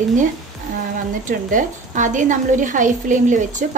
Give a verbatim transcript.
ഇനി വന്നിട്ടുണ്ട്. ആദ്യം നമ്മളൊരു ഹൈ ഫ്ലെയിമിൽ വെച്ച്